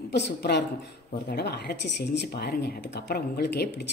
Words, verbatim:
ரொம்ப சூப்பராக இருக்கும். ஒரு தடவை அரைச்சி செஞ்சு பாருங்கள், அதுக்கப்புறம் உங்களுக்கே பிடிச்சி